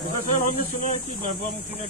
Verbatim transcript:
sir हमने सुना है कि महबूबा मुफ्ती ने